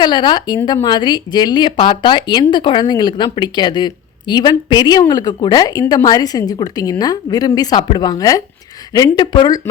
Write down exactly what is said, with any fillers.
கலராக இந்த மாதிரி ஜெல்லியை பார்த்தா எந்த குழந்தைங்களுக்கு தான் பிடிக்காது? ஈவன் பெரியவங்களுக்கு கூட இந்த மாதிரி செஞ்சு கொடுத்தீங்கன்னா விரும்பி சாப்பிடுவாங்க. ரெண்டு பொருள்